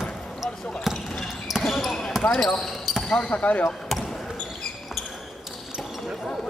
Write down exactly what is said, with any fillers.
帰るよ。タオルさん帰るよ。